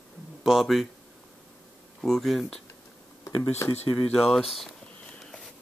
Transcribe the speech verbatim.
Bobby Woogant, N B C T V Dallas.